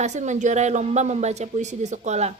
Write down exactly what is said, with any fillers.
berhasil menjuarai lomba membaca puisi di sekolah.